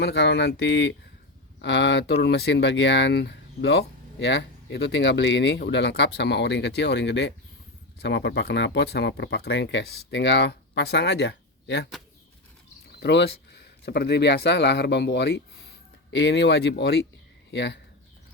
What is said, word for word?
Kalau nanti uh, turun mesin bagian blok ya, itu tinggal beli ini, udah lengkap sama o-ring kecil, o-ring gede, sama perpak knalpot, sama perpak crankcase. Tinggal pasang aja ya. Terus seperti biasa lahar bambu ori, ini wajib ori ya.